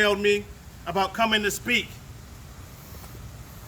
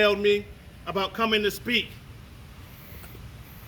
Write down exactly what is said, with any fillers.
emailed me about coming to speak.